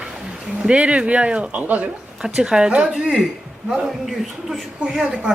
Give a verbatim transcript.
내일을 위하여 안 가세요? 같이 가야죠. 가야지. 나도 이제 손도 씻고 해야 될 거